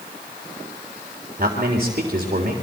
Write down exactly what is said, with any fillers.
Not many speeches were made.